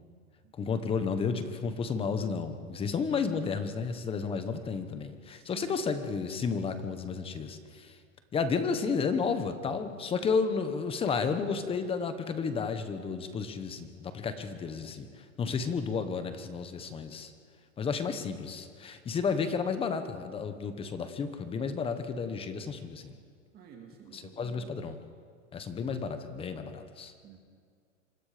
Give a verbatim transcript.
Com controle, não, deu tipo como se fosse um mouse, não. Vocês são mais modernos, né? Essas televisões mais novas tem também. Só que você consegue simular com outras mais antigas. E a dentro, assim, é nova, tal. Só que eu, eu sei lá, eu não gostei da, da aplicabilidade do, do dispositivo, assim, do aplicativo deles, assim. Não sei se mudou agora, né, para essas novas versões. Mas eu achei mais simples. E você vai ver que era mais barata, a do pessoal da Philco, bem mais barata que a da L G e da Samsung, assim. Isso é quase o mesmo padrão. Elas são bem mais baratas, bem mais baratas.